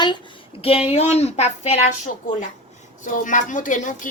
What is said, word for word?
Gagnon pas faire la chocolat. So m'a montré nous qui